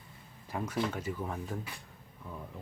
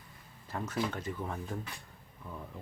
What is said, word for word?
당근 가지고 만든 어,